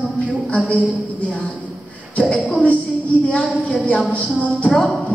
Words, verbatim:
più avere ideali. Cioè è come se gli ideali che abbiamo sono troppo